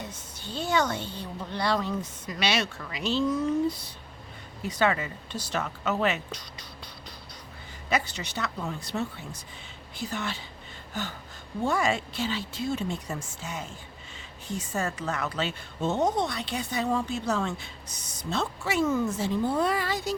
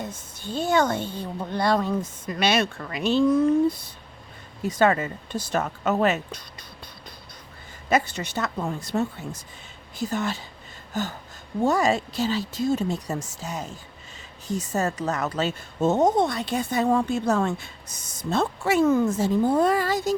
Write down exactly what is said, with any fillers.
Silly blowing smoke rings. He started to stalk away. Dexter stopped blowing smoke rings. He thought, oh, what can I do to make them stay? He said loudly, oh, I guess I won't be blowing smoke rings anymore. I think